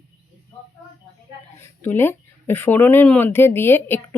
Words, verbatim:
তুলে ওই ফোড়নের মধ্যে দিয়ে একটু